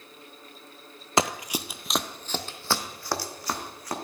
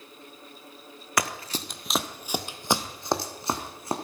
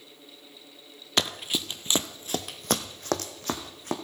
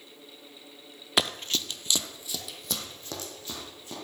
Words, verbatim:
(no speech)